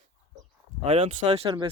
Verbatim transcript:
Ayran tutarlar mesela.